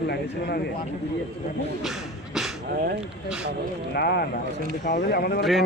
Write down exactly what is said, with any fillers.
না না